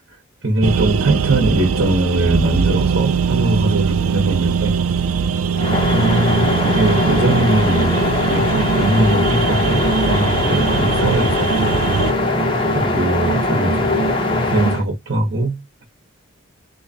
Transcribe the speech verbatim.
굉장히 좀 타이트한 일정을 만들어서 하루하루를 보내고 있는데 이게 여전히 작업도 하고